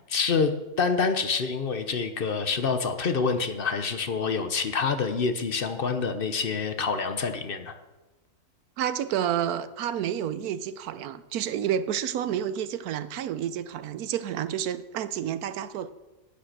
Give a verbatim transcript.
是单单只是因为这个迟到早退的问题呢，还是说有其他的业绩相关的那些考量在里面呢？它这个它没有业绩考量，就是因为不是说没有业绩考量，它有业绩考量。业绩考量就是那几年大家做